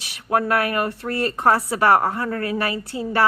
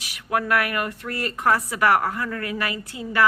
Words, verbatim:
one nine oh three. It costs about one hundred nineteen dollars.